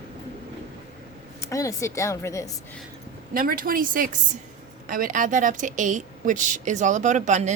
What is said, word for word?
I'm going to sit down for this. Number twenty-six, I would add that up to eight, which is all about abundance.